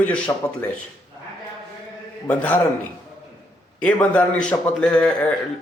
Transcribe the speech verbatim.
જે શપથ લે છે બંધારણની, એ બંધારણની શપથ લે